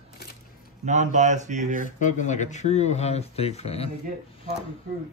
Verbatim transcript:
Non-biased view here. Spoken like a true Ohio State fan. They get caught recruit.